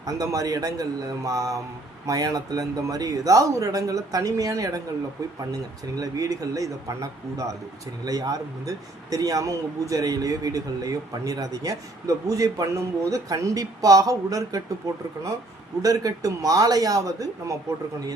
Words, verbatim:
அந்த மாதிரி இடங்கள்ல மா மயானத்தில் இந்த மாதிரி ஏதாவது ஒரு இடங்கள்ல தனிமையான இடங்களில் போய் பண்ணுங்கள் சரிங்களா. வீடுகளில் இதை பண்ணக்கூடாது சரிங்களா. யாரும் வந்து தெரியாமல் உங்கள் பூஜை அறையிலையோ வீடுகள்லையோ பண்ணிடாதீங்க. இந்த பூஜை பண்ணும்போது கண்டிப்பாக உடற்கட்டு போட்டிருக்கணும், உடற்கட்டு மாலையாவது நம்ம போட்டிருக்கணும்.